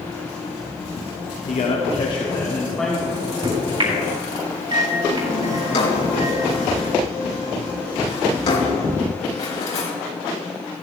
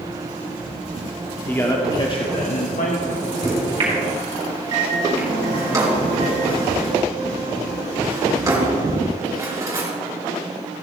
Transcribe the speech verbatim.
You got to catch your head and find